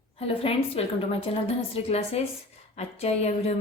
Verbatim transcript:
Hello friends, welcome to my channel Dhanashree classes. आजच्या या video